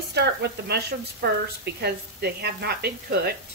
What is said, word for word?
Start with the mushrooms first because they have not been cooked.